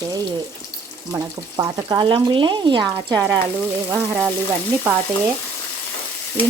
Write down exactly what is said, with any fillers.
మనకు పాతకాలంలో ఈ ఆచారాలు వ్యవహారాలు ఇవన్నీ పాతయే.